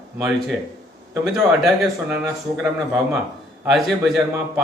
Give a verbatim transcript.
મળી છે। તો મિત્રો અઢાર કે સોનાના સો ગ્રામના ભાવમાં આજે બજારમાં